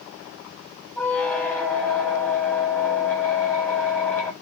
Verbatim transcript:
(no speech)